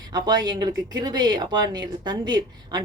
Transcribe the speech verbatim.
அப்பா எங்களுக்கு கிருபையை அப்பா நீர் தந்தீர்.